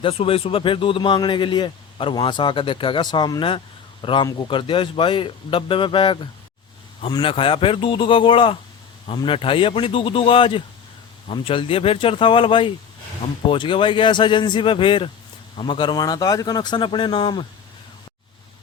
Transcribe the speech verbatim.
जब सुबह सुबह फिर दूध मांगने के लिए, और वहाँ से आकर देखा गया सामने राम को कर दिया इस भाई डब्बे में पैक। हमने खाया फिर दूध का घोड़ा, हमने ठाई अपनी दुख दुख आज। हम चल दिए फिर चरथावाल भाई, हम पहुँच गए भाई गैस एजेंसी पे। फिर हमें करवाना था आज कनेक्शन अपने नाम।